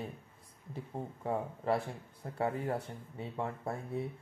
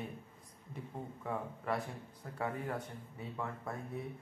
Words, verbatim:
Depot का ration सरकारी ration नहीं बांट पाएंगे।